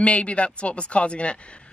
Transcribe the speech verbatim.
Maybe that's what was causing it.